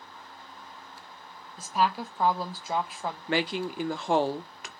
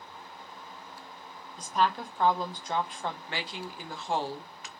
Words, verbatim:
This pack of problems dropped from making in the hole to